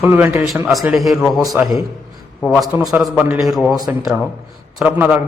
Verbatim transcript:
फुल ventilation असलेले हे row house आहे व वास्तूनुसारच बनलेले हे रो हाऊस आहे मित्रांनो. तर आपण